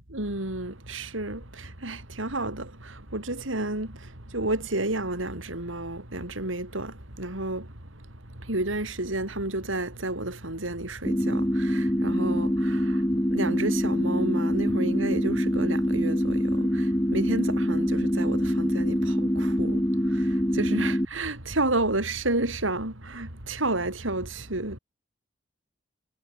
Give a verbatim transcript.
嗯，是，哎，挺好的。我之前就我姐养了两只猫，两只美短，然后有一段时间它们就在在我的房间里睡觉，然后两只小猫嘛，那会儿应该也就是个两个月左右，每天早上就是在我的房间里跑酷，就是跳到我的身上，跳来跳去。